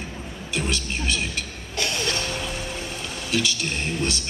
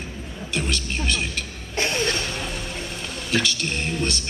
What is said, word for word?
There was music. Each day was